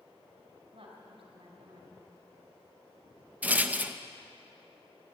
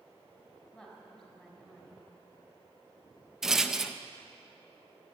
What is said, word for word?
Left.